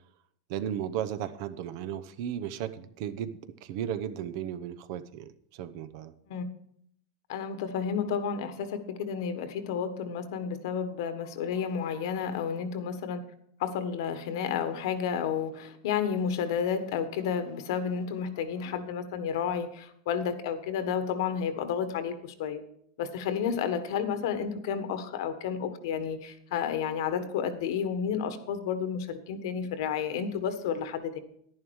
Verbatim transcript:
لإن الموضوع زاد عن حدّه معانا وفي مشاكل ك جد كبيرة جدًا بيني وبين إخواتي يعني بسبب الموضوع ده. إمم. أنا متفهمة طبعًا إحساسك بكده، إن يبقى في توتر مثلًا بسبب مسؤولية معينة، أو إن أنتم مثلًا حصل خناقة أو حاجة، أو يعني مشاددات أو كده، بسبب إن أنتم محتاجين حد مثلًا يراعي والدك أو كده، ده طبعًا هيبقى ضاغط عليكم شوية. بس خلّيني أسألك، هل مثلًا أنتم كام أخ أو كام أخت يعني، ه يعني عددكم قد إيه؟ ومين الأشخاص برضه المشاركين تاني في الرعاية، أنتم بس والّا حد تاني؟